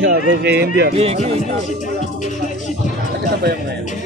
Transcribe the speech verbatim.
Gago kay India. Kita ba yung ngayon?